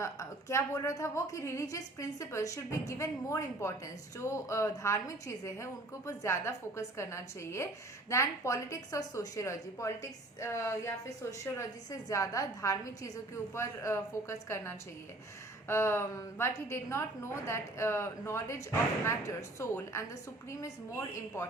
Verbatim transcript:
क्या बोल रहा था वो कि religious principles should be given more importance, जो धार्मिक चीज़ें हैं उनके ऊपर ज़्यादा फोकस करना चाहिए दैन पॉलिटिक्स और सोशियोलॉजी। पॉलिटिक्स या फिर सोशियोलॉजी से ज़्यादा धार्मिक चीज़ों के ऊपर फोकस करना चाहिए। But he did not know that knowledge of matter, soul and the supreme is more important.